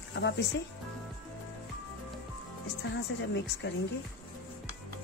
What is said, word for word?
अब आप इसे इस तरह से जब मिक्स करेंगे